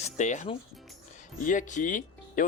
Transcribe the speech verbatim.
externo. E aqui eu